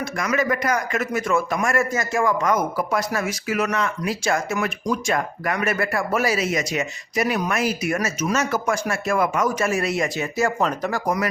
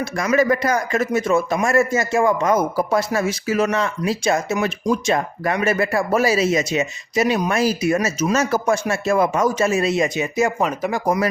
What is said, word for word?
ગામડે બેઠા ખેડૂત મિત્રો, તમારે ત્યાં કેવા ભાવ કપાસના વીસ કિલોના નીચા તેમજ ઊંચા ગામડે બેઠા બોલાઈ રહ્યા છે તેની માહિતી અને જૂના કપાસના કેવા ભાવ ચાલી રહ્યા છે તે પણ તમે કોમેન્ટ